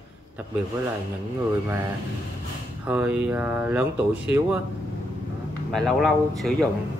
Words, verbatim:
Đặc biệt với là những người mà hơi uh, lớn tuổi xíu á, mà lâu lâu sử dụng